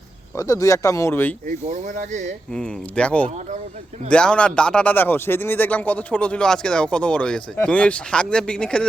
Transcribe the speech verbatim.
ওই তো দুই একটা মরবেই এই গরমের আগে। হুম দেখো দেখো না ডাটাটা দেখো, সেদিনই দেখলাম কত ছোট ছিল, আজকে দেখো কত বড় হয়ে গেছে। তুমি শাক দিয়ে পিকনিক খেতে